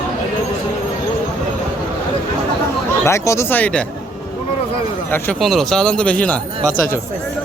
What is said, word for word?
ভাই কত চাই এটা? একশো পনেরো। চা দাম তো বেশি না, বাচ্চা